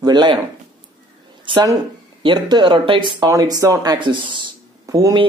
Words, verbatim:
വെള്ളയാണ്. Sun earth rotates on its on axis. ഭൂമി